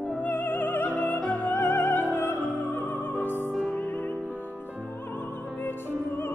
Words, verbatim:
(no speech)